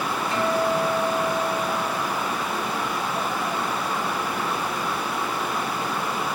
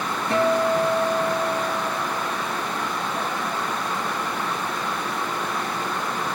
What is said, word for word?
(no speech)